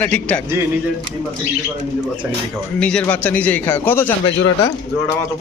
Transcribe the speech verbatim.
ঠিকঠাক? জি, নিজের ডিম বাচ্চা নিজে করে, নিজের বাচ্চা নিজে খাওয়া, নিজের বাচ্চা নিজেই খায়। কত চান ভাই জোড়াটা? জোড়াটা মাত্র